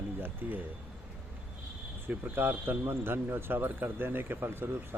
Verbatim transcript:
मानी जाती है। इसी प्रकार तन मन धन न्योछावर कर देने के फलस्वरूप